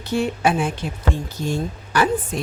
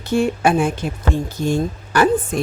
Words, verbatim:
K and I kept thinking, and say